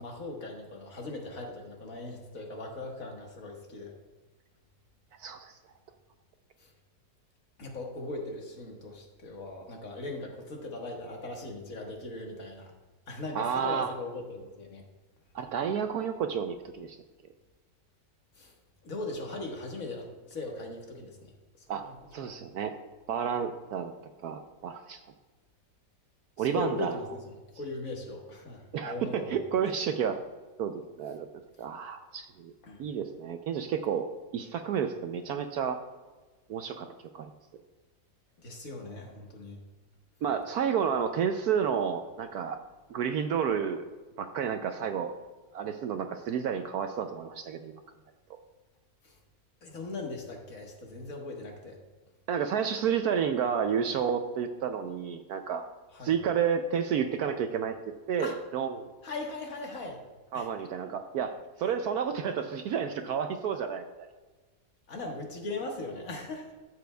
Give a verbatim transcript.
魔法界にこの初めて入る時のこの演出というかワクワク感がすごい好きで、そうですね、やっぱ覚えてるシーンとしてはなんかレンがこすって叩いたら新しい道ができるみたいな、なんかすごいそこ覚えてるんですよね。あれダイアゴン横丁に行く時でしたっけ？どうでしょう、ハリーが初めて杖を買いに行く時ですね。あ、そうですよね。バーランダーだったか、バーオリバンダー。こういう名詞を。こういう名詞は、そうですね。ああ、いいですね。賢者結構、一作目ですけど、めちゃめちゃ面白かった記憶あります。ですよね、本当に。まあ、最後のあの点数の、なんか、グリフィンドールばっかりなんか最後、あれするのなんかスリザリンかわいそうだと思いましたけど、今考えると。え、どんなんでしたっけ？ちょっと全然覚えてなくて。なんか最初スリザリンが優勝って言ったのに、なんか追加で点数言っていかなきゃいけないって言って、ロン、はいはいはいはい。ハーマーニーみたいな、なんか、いや、それそんなことやったらスリザリンの人かわいそうじゃないみたいな。あ、でもぶち切れますよね。